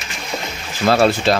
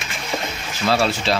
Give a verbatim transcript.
Cuma kalau sudah